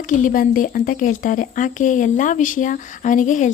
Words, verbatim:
ಇಲ್ಲಿ ಬಂದೆ ಅಂತ ಕೇಳ್ತಾರೆ. ಆಕೆ ಎಲ್ಲ ವಿಷಯ ಅವನಿಗೆ ಹೇಳ್ತಾರೆ.